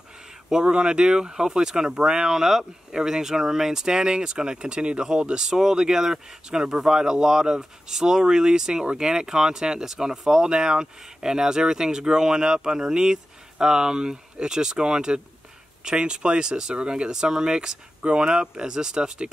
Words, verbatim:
what we're going to do, hopefully it's going to brown up. Everything's going to remain standing. It's going to continue to hold this soil together. It's going to provide a lot of slow releasing organic content that's going to fall down, and as everything's growing up underneath, um, it's just going to change places. So we're going to get the summer mix growing up as this stuff's decaying.